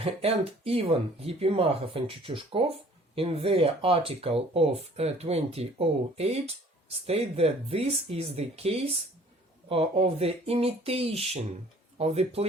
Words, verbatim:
And even Epimachov and Chuchushkov, in their article of uh, twenty oh eight, state that this is the case uh, of the imitation of the